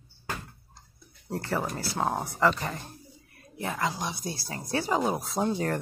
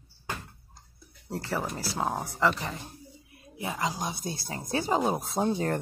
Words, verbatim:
You're killing me, Smalls. Okay. Yeah, I love these things. These are a little flimsier